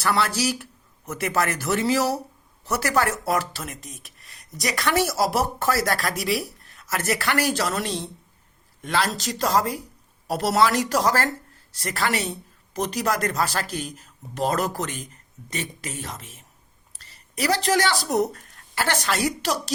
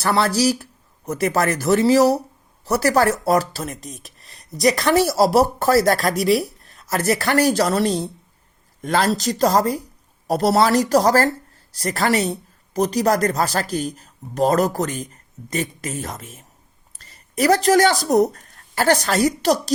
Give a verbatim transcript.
সামাজিক, হতে পারে ধর্মীয়, হতে পারে অর্থনৈতিক। যেখানেই অবক্ষয় দেখা দিবে আর যেখানেই জননী লাঞ্ছিত হবে, অপমানিত হবেন, সেখানেই প্রতিবাদের ভাষাকে বড় করে দেখতেই হবে। এবার চলে আসবো একটা সাহিত্য